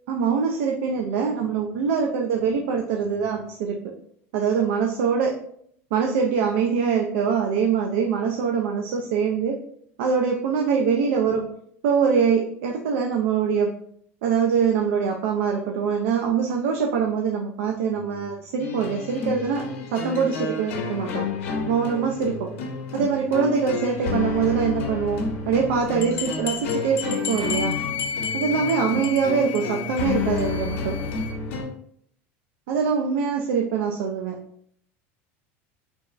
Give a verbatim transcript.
ஆ மௌன சிரிப்புன்னு இல்ல. நம்மள உள்ள இருக்கிறத வெளிப்படுத்துறது தான் அந்த சிரிப்பு. அதாவது மனசோட மனசு எப்படி அமைதியா இருக்கவோ, அதே மாதிரி மனசோட மனசும் சேர்ந்து, அதோடைய புன்னகை வெளியில வரும். இப்போ ஒரு இடத்துல நம்மளுடைய அதாவது நம்மளுடைய அப்பா, அம்மா இருக்கட்டும், இல்ல அவங்க சந்தோஷப்படும்போது நம்ம பார்த்து நம்ம சிரிப்போம் இல்லையா? சிரிக்கிறதுனா சத்தம் போட்டு சிரிக்கவே இருக்க மாட்டோம். மௌனமா சிரிப்போம். அதே மாரி குழந்தைகள் சேட்டை பண்ணும்போதெல்லாம் என்ன பண்ணுவோம்? அப்படியே பார்த்து அப்படியே சிரிச்சு ரசிச்சுட்டே சிரிப்போம் இல்லையா? அது எல்லாமே அமைதியாவே இருக்கும். சத்தமே இருக்காது அதுல மட்டும். அதெல்லாம் உண்மையான சிரிப்ப நான் சொல்லுவேன்.